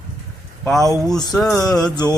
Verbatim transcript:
पाऊस जो